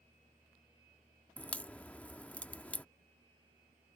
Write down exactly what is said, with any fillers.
(no speech)